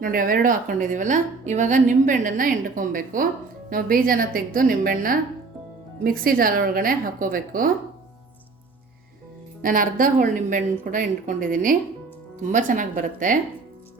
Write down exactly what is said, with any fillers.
ನೋಡಿ ಅವೆರಡು ಹಾಕ್ಕೊಂಡಿದ್ದೀವಲ್ಲ. ಇವಾಗ ನಿಂಬೆಹಣ್ಣನ್ನು ಹಿಂಡ್ಕೊಬೇಕು. ನಾವು ಬೀಜನ ತೆಗೆದು ನಿಂಬೆಹಣ್ಣ ಮಿಕ್ಸಿ ಜಾರ್ ಒಳಗಡೆ ಹಾಕ್ಕೋಬೇಕು. ನಾನು ಅರ್ಧ ಹೋಳು ನಿಂಬೆಹಣ್ಣು ಕೂಡ ಹಿಂಡ್ಕೊಂಡಿದ್ದೀನಿ. ತುಂಬ ಚೆನ್ನಾಗಿ ಬರುತ್ತೆ.